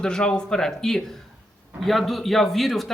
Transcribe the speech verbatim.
державу вперед. І я, я вірю в те,